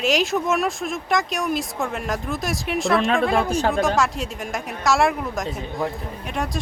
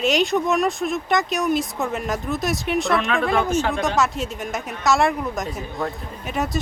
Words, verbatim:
এই সুবর্ণ সুযোগটা কেউ মিস করবেন না, দ্রুত স্ক্রিনশট করবেন এবং দ্রুত পাঠিয়ে দিবেন। দেখেন কালারগুলো দেখেন, এটা হচ্ছে